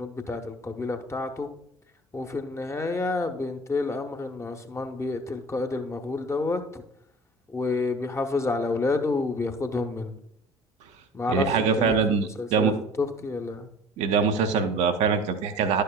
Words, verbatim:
بتاعت القبيلة بتاعته. وفي النهاية بينتهي الأمر إن عثمان بيقتل قائد المغول دوت وبيحافظ على أولاده وبياخدهم منه. هي معرفش حاجة انت ليك في فعلا. ده المسلسلات م- التركي ولا ده مسلسل فعلا كان فيه كذا